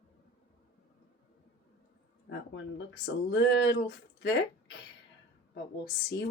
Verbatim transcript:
That one looks a little thick, but we'll see